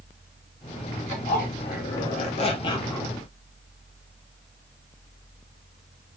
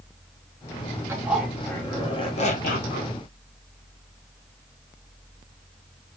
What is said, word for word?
(no speech)